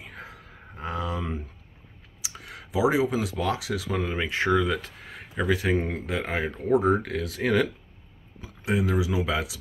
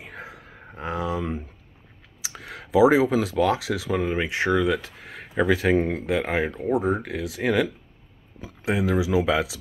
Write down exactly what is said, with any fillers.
Um, I've already opened this box. I just wanted to make sure that everything that I had ordered is in it, and there was no bad